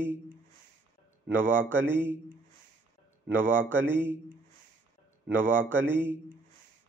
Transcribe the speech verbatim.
नवाकली नवाकली नवाकली